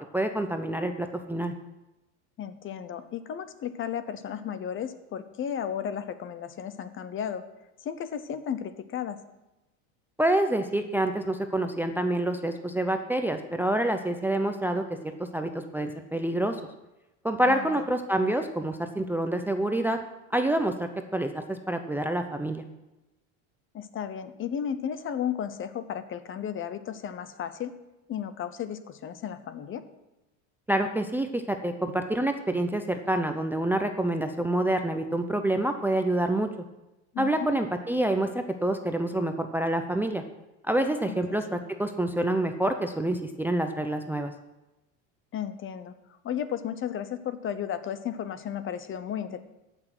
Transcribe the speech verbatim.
que puede contaminar el plato final. Entiendo. ¿Y cómo explicarle a personas mayores por qué ahora las recomendaciones han cambiado, sin que se sientan criticadas? Puedes decir que antes no se conocían también los sesgos de bacterias, pero ahora la ciencia ha demostrado que ciertos hábitos pueden ser peligrosos. Comparar con otros cambios, como usar cinturón de seguridad, ayuda a mostrar que actualizarse es para cuidar a la familia. Está bien. Y dime, ¿tienes algún consejo para que el cambio de hábito sea más fácil y no cause discusiones en la familia? Claro que sí, fíjate, compartir una experiencia cercana donde una recomendación moderna evitó un problema puede ayudar mucho. Habla con empatía y muestra que todos queremos lo mejor para la familia. A veces ejemplos prácticos funcionan mejor que solo insistir en las reglas nuevas. Entiendo. Oye, pues muchas gracias por tu ayuda. Toda esta información me ha parecido muy interesante.